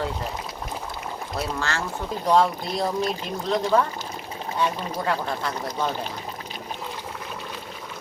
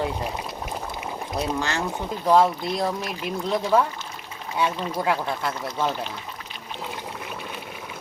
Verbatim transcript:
ওই মাংসটি জল দিয়ে অমনি ডিমগুলো দেবা, একদম গোটা গোটা থাকবে, গলবে না।